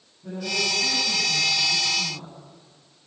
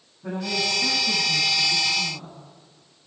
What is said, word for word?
Voilà, il y a plein de choses qui me font beaucoup, moi.